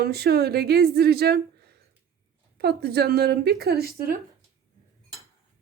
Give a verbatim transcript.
Şöyle gezdireceğim. Patlıcanların bir karıştırıp